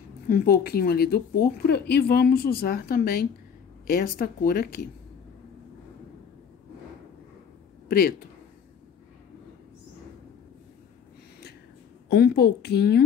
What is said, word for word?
um pouquinho ali do púrpura e vamos usar também esta cor aqui. Preto. Um pouquinho